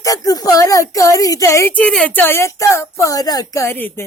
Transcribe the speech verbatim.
तक पारा कर दे चिरे चाहे ता पारा कर दे।